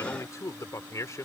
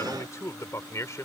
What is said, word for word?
only two of the Buccaneer ships